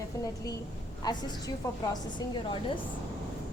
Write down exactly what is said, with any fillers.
Definitely assist you for processing your orders.